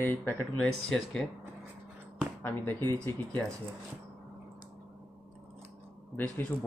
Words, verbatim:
এই প্যাকেটগুলো এসেছে আজকে, আমি দেখিয়ে দিচ্ছি কি কি আছে। বেশ কিছু